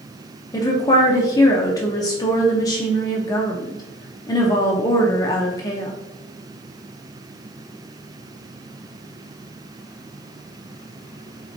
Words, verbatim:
It required a hero to restore the machinery of government and evolve order out of chaos.